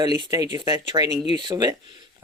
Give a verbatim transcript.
early stage of their training use of it.